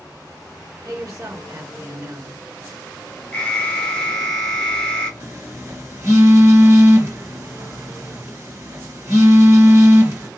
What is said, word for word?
Pay yourself at the unknown.